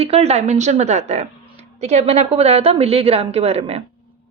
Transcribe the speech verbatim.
Physical dimension बताता है। ठीक है, मैंने आपको बताया था मिलीग्राम के बारे में।